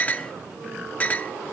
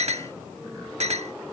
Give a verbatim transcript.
(no speech)